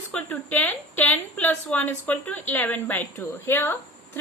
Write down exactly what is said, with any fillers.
equal to ten, ten plus one is equal to eleven by two. Here